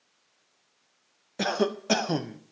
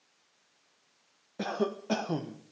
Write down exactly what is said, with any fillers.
(no speech)